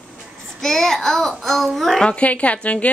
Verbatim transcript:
Spit it all over. Okay, Catherine, get